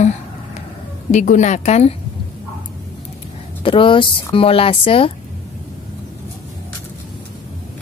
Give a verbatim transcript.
digunakan. Terus molase,